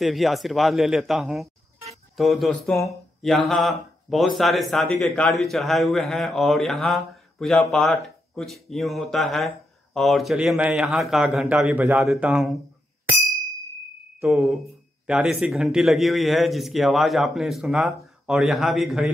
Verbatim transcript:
से भी आशीर्वाद ले लेता हूँ। तो दोस्तों यहाँ बहुत सारे शादी के कार्ड भी चढ़ाए हुए हैं और यहाँ पूजा पाठ कुछ यूँ होता है। और चलिए मैं यहाँ का घंटा भी बजा देता हूँ। तो प्यारी सी घंटी लगी हुई है जिसकी आवाज़ आपने सुना और यहाँ भी घड़ी